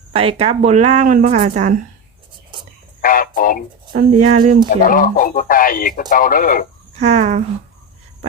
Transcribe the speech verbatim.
ไปกราฟบนล่างมันบ่ค่ะอาจารย์ครับผมต้นยาลืมเขียนแล้วก็คงสุดท้ายอีกก็เก่าเด้อค่ะ